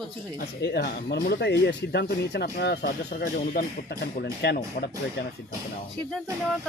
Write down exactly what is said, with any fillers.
মূলত এই সিদ্ধান্ত নিয়েছেন আপনারা রাজ্য সরকার যে অনুদান প্রত্যাখ্যান করলেন, কেন হঠাৎ করে কেন সিদ্ধান্ত নেওয়া সিদ্ধান্ত নেওয়ার